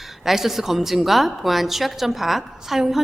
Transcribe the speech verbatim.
라이선스 검증과 보안 취약점 파악, 사용 현